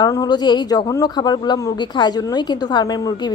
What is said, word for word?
কারণ হলো যে এই জঘন্য খাবারগুলো মুরগি খায় জন্যই কিন্তু ফার্মের মুরগি